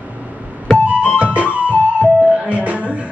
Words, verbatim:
(no speech)